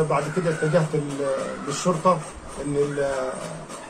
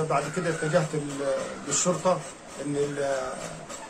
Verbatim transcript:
بعد كده اتجهت للشرطه ان